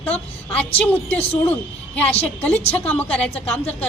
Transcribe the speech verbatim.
आजचे मुद्दे सोडून हे असे गलिच्छ कामं करायचं काम जर